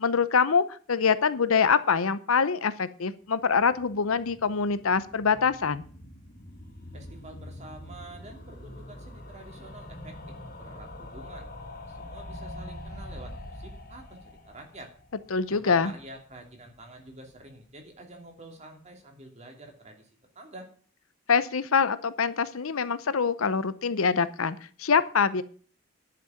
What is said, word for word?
Menurut kamu, kegiatan budaya apa yang paling efektif mempererat hubungan di komunitas perbatasan? Festival bersama dan pertunjukan seni tradisional efektif mempererat hubungan. Semua bisa saling kenal lewat musik atau cerita rakyat. Betul Lomba juga. karya kerajinan tangan juga sering nih jadi ajang ngobrol santai sambil belajar tradisi tetangga. Festival atau pentas seni memang seru kalau rutin diadakan. Siapa